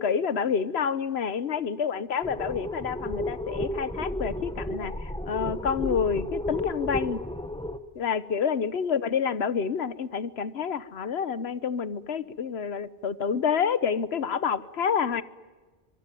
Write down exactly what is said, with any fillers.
kỹ về bảo hiểm đâu, nhưng mà em thấy những cái quảng cáo về bảo hiểm là đa phần người ta sẽ khai thác về khía cạnh là uh, con người, cái tính nhân văn, là kiểu là những cái người mà đi làm bảo hiểm là em phải cảm thấy là họ rất là mang trong mình một cái kiểu gọi là sự tử tế, chị, một cái vỏ bọc khá là